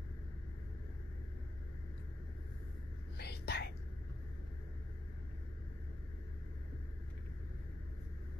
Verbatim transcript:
没带。